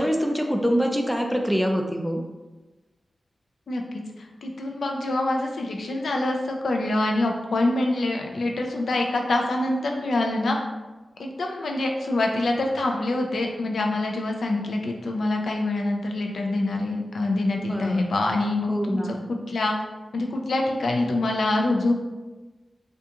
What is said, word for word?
त्यावेळेस तुमच्या कुटुंबाची काय प्रक्रिया होती हो? नक्कीच. तिथून मग जेव्हा माझं सिलेक्शन झालं असं कळलं आणि अपॉइंटमेंट ले लेटरसुद्धा एका तासानंतर मिळालं ना, एकदम म्हणजे सुरुवातीला तर थांबले होते. म्हणजे आम्हाला जेव्हा सांगितलं, की तुम्हाला काही वेळानंतर लेटर देणार आहे अ, देण्यात येत आहे बरोबर. बा आणि मग हो ना. तुमचं कुठल्या म्हणजे कुठल्या ठिकाणी तुम्हाला रुजू